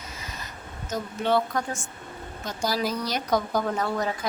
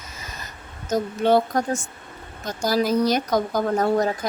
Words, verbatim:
तो ब्लॉग का तो पता नहीं है कब का बना हुआ रखा है।